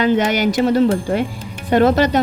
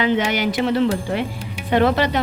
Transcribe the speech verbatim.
यांच्यामधून बोलतोय. सर्वप्रथम